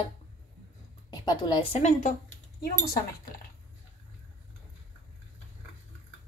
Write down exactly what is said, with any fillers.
espátula de cemento y vamos a mezclar.